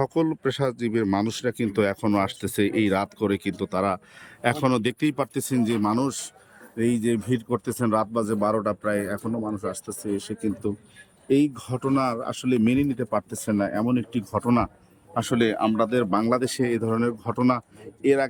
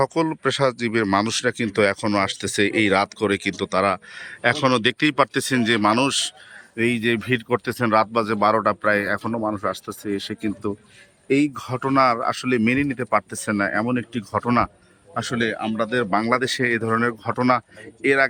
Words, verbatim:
সকল পেশাজীবীর মানুষরা কিন্তু এখনও আসতেছে এই রাত করে, কিন্তু তারা এখনও দেখতেই পারতেছেন যে মানুষ এই যে ভিড় করতেছেন, রাত বাজে বারোটা প্রায়, এখনও মানুষ আসতেছে, এসে কিন্তু এই ঘটনার আসলে মেনে নিতে পারতেছেন না। এমন একটি ঘটনা আসলে আমাদের বাংলাদেশে এই ধরনের ঘটনা এর আগে